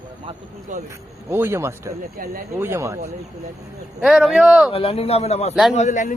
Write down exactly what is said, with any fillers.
মাছ তো তুলতে হবে। ওই যে মাছটা, ওই যে মাছ। এ রবিও ল্যান্ডিং নামে না মাছ, ল্যান্ডিং